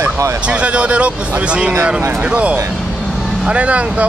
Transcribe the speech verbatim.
駐車場でロックするシーンがあるんですけど、あれなんか